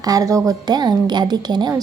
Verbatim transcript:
ಅರ್ಧೋಗುತ್ತೆ ಹಂಗೆ ಅದಕ್ಕೇ